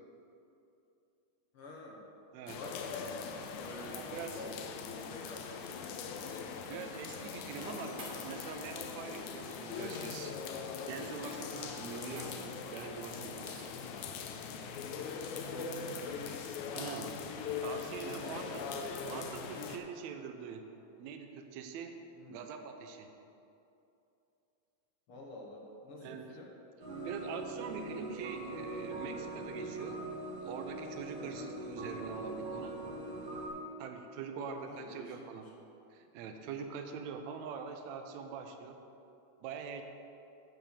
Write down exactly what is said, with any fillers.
Ha. Evet. Biraz, biraz eski bir film ama mesela ben o faylı dersiniz. Genç olan biliyorum. Tavsiye ederim. Hatta Türkçe'ye çevrildi. Neydi Türkçesi? Gazap Ateşi. Allah Allah. Nasıl evet. Biraz aksiyon bir film. Şey, e, Meksika'da geçiyor. Oradaki çocuk hırsızlığı üzerine olan bir konu. Tabii çocuk o arada kaçırılıyor falan. Evet, çocuk kaçırılıyor falan. O arada işte aksiyon başlıyor. Bayağı